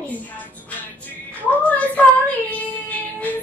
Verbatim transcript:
Oh, it's funny.